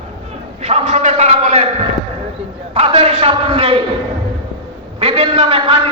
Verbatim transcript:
সংসদে তারা বলেন তাদের সামনে বিভিন্ন মেকানিজম